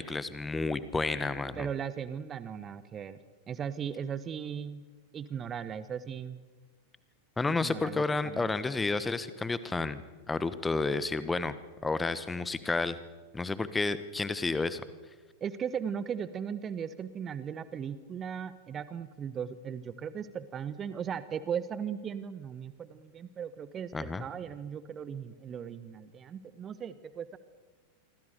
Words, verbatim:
película es muy buena, mano. Pero la segunda no, nada que ver. Es así, es así, ignorarla, es así, Mano, no sé por qué ignorarla habrán, habrán totalmente. decidido hacer ese cambio tan abrupto de decir, bueno, ahora es un musical. No sé por qué, quién decidió eso. Es que según lo que yo tengo entendido es que el final de la película era como que el, dos, el Joker despertaba en sueño. O sea, te puedo estar mintiendo, no me acuerdo muy bien, pero creo que Ajá. despertaba y era un Joker origi- el original de antes. No sé, te puedo estar...